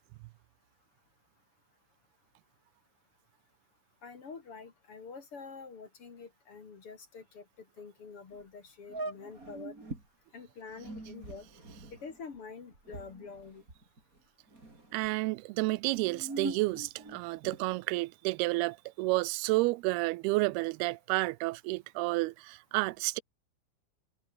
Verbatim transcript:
I know, right? I was uh, watching it and just uh, kept thinking about the sheer manpower and planning involved. It is a mind uh, blowing. And the materials they used, uh, the concrete they developed was so uh, durable that part of it all are still.